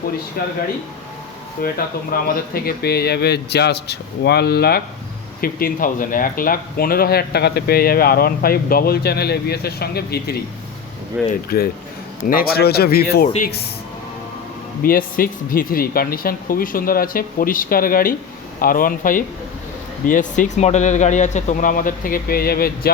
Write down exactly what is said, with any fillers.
পরিষ্কার গাড়ি। তো এটা তোমরা আমাদের থেকে পেয়ে যাবে জাস্ট ওয়ান লাখ ফিফটিন থাউজেন্ডে, এক লাখ পনেরো হাজার টাকাতে পেয়ে যাবে আর one five double channel ABS এর সঙ্গে V three. Great great. Next রয়েছে V four six BS six V three, condition খুবই সুন্দর আছে, পরিষ্কার গাড়ি, আর ওয়ান ফাইভ বিএস সিক্স মডেলের গাড়ি আছে, তোমরা আমাদের থেকে পেয়ে যাবে